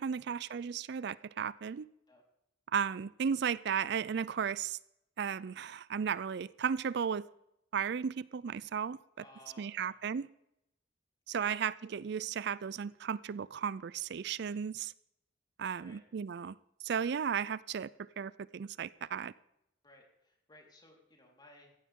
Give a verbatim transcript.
from the cash register, that could happen. Um, things like that, a and of course, um, I'm not really comfortable with firing people myself, but this may happen. So I have to get used to have those uncomfortable conversations, um, you know? So, yeah, I have to prepare for things like that.